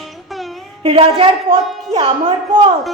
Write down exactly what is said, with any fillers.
রাজার পথ কি আমার পথ?